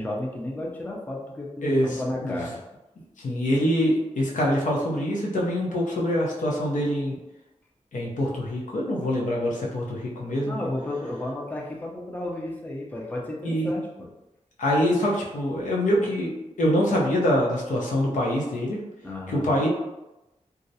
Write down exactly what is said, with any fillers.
Jovem que nem vai tirar foto do que com tapa Isso. na cara. Sim, ele, esse cara ele fala sobre isso e também um pouco sobre a situação dele em, em Porto Rico. Eu não vou lembrar agora se é Porto Rico mesmo. Não, eu vou, eu vou anotar aqui pra procurar ouvir isso aí, pode, pode ser interessante, e, pô. Aí, só que, tipo, eu meio que. Eu não sabia da, da situação do país dele, ah, que o país.